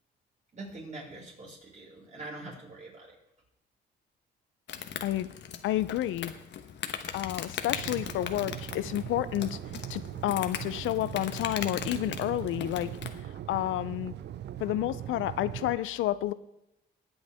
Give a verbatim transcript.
the thing that you're supposed to do, and I don't have to worry about it. I, I agree. Uh, especially for work, it's important to, um, to show up on time or even early. Like, um, for the most part, I, I try to show up a little